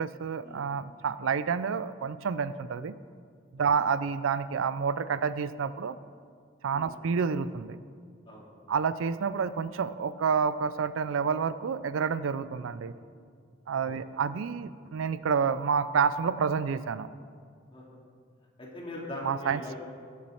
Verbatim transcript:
Plus ఆహ్, చ light and కొంచెం డెన్స్ ఉంటది. దా అది దానికి ఆ మోటార్‌కి అటాచ్ చేసినప్పుడు చానా స్పీడ్‌గా తిరుగుతుంది. అవును. అలా చేసినప్పుడు అది కొంచెం ఒక, ఒక సర్టెన్ లెవెల్ వరకు ఎగరడం జరుగుతుందండి. అది అది నేనిక్కడ మా క్లాస్ రూమ్‌లో ప్రెజెంట్ చేశాను. ఆహా! అయితే మీరు మా దానికి సైన్స్